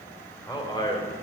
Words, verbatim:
How are